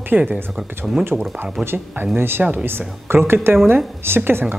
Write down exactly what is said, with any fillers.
커피에 대해서 그렇게 전문적으로 바라보지 않는 시야도 있어요. 그렇기 때문에 쉽게 생각